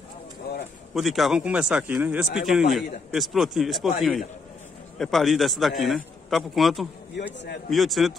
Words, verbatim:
Bora. O de cá, vamos começar aqui, né? Esse pequenininho, esse plotinho, esse plotinho aí. É parida essa daqui, é. Né? Tá por quanto? mil e oitocentos. mil e oitocentos.